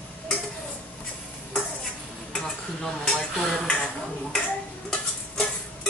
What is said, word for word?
아, 그놈 왜 또래로 나 그놈.